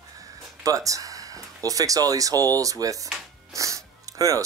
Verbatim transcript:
But we'll fix all these holes with, who knows,